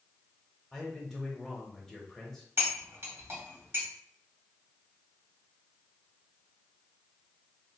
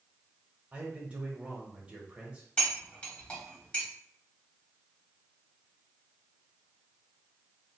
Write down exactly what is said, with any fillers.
I have been doing wrong, my dear prince.